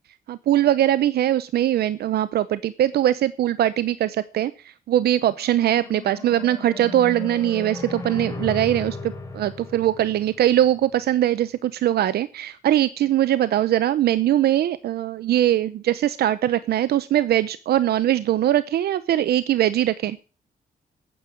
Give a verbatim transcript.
हाँ, पूल वगैरह भी है उसमें इवेंट वहाँ प्रॉपर्टी पे, तो वैसे पूल पार्टी भी कर सकते हैं। वो भी एक ऑप्शन है अपने पास में, अपना खर्चा तो और लगना नहीं है, वैसे तो अपन ने लगा ही रहे हैं उस पे, तो फिर वो कर लेंगे। कई लोगों को पसंद है, जैसे कुछ लोग आ रहे हैं। अरे एक चीज मुझे बताओ जरा, मेन्यू में अ, ये जैसे स्टार्टर रखना है तो उसमें वेज और नॉन वेज दोनों रखें या फिर एक ही वेज ही रखें?